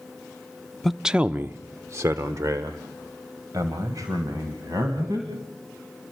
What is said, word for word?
But tell me, said Andrea, am I to remain bareheaded?